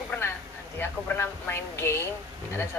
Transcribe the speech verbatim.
Aku pernah, nanti aku pernah main game. Hmm. Ada